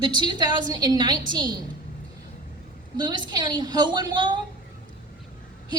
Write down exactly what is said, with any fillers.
the two thousand nineteen Lewis County Hohenwald